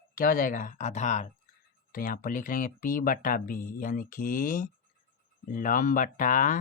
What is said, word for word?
क्या हो जाएगा, आधार। तो यहाँ पर लिख लेंगे पी बटा बी, यानी कि लंब बटा